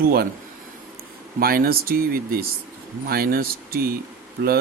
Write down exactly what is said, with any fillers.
to one, minus t with this minus t plus